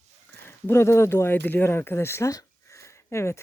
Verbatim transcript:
Burada da dua ediliyor arkadaşlar. Evet.